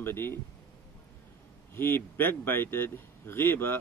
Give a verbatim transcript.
somebody, he backbited, riba,